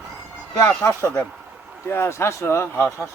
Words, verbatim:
সাতশো দেন সাতশো হ্যাঁ সাতশো